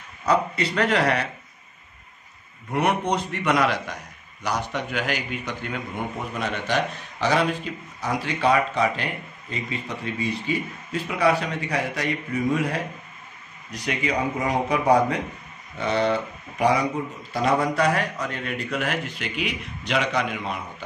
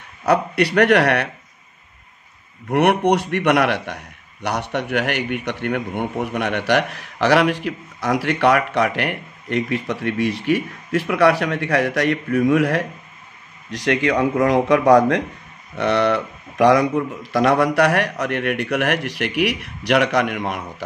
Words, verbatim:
अब इसमें जो है भ्रूणपोष भी बना रहता है, लास्ट तक जो है एक बीजपत्री में भ्रूणपोष बना रहता है। अगर हम इसकी आंतरिक काट काटें एक बीजपत्री बीज की तो इस प्रकार से हमें दिखाई देता है। ये प्लूम्यूल है जिससे कि अंकुरण होकर बाद में प्रारंकुर तना बनता है, और ये रेडिकल है जिससे कि जड़ का निर्माण होता है।